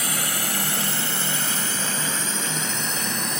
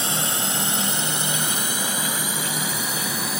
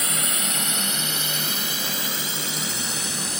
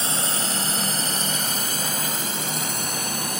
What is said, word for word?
(no speech)